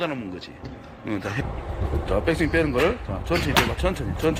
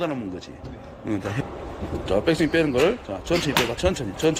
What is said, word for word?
남은 거지. 응, 자, 자, 백스윙 빼는 걸, 자, 천천히 빼봐, 천천히, 천천히.